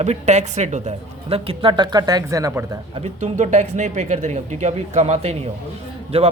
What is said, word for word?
अभी tax rate होता है, मतलब कितना टक्का टैक्स देना पड़ता है। अभी तुम तो टैक्स नहीं पे करते नहीं क्योंकि अभी कमाते नहीं हो। जब